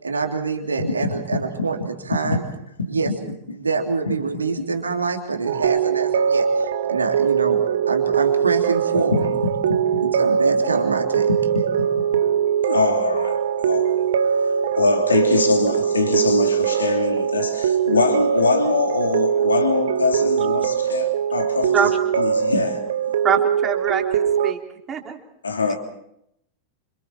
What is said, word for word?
And I believe that at a, at a point in time, yes, that will be released in my life, but it hasn't as of yet. And I, you know, I'm, I'm pressing forward. So that's kind of my take. All right. Well, thank you so much. Thank you so much for sharing with us. One, one or one more person who wants to share? Oh, Prophet, Prophet, yeah. Prophet Trevor, I can speak. uh huh.